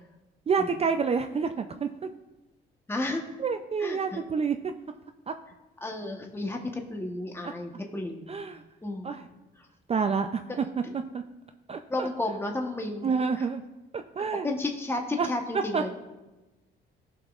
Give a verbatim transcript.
ญาติใกล้ๆกันเลยไม่กันหลายคนฮะพี่ญาติเพชรบุรีเออมีญาติที่เพชรบุรีมีอายเพชรบุรีอืมตายละลงกลมเนาะถ้ามีเป็นชิดแชทชิดแชทจริงๆเลย